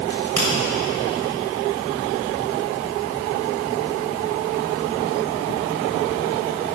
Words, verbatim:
(no speech)